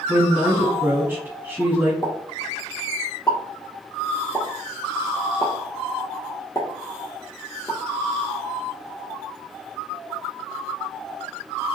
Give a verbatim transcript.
When night approached, she lay